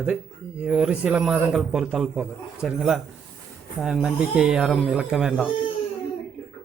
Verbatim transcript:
அது ஒரு சில மாதங்கள் பொறுத்தால் போதும். சரிங்களா? நம்பிக்கை யாரும் இழக்க வேண்டாம்.